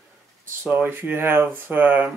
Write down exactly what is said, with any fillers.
So if you have um,